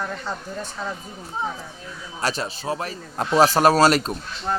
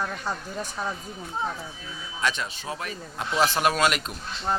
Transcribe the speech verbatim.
আর হাত ধরে সারা জীবন কাটাবে। আচ্ছা সবাই আপু আসসালামু আলাইকুম।